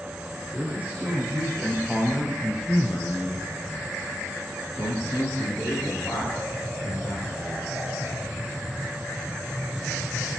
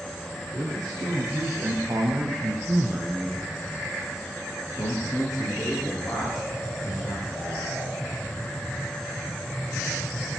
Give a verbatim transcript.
Wirklich so tief empfangen und hinnehmen. Sonst muss ich eben wach und dann aus.